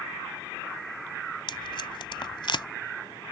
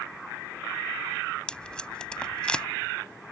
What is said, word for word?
(no speech)